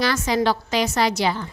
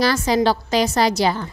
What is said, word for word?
sendok teh saja.